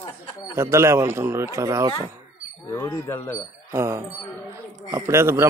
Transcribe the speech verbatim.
పెద్దలు ఏమంటున్నారు ఇట్లా రావటం? ఎవరికి తెలదగా అప్పుడే